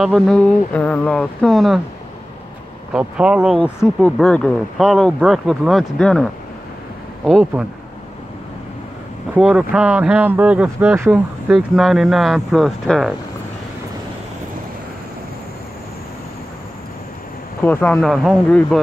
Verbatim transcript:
Avenue and Las Tunas, Apollo Super Burger, Apollo breakfast, lunch, dinner, open. Quarter pound hamburger special, six ninety-nine plus tax. Of course, I'm not hungry, but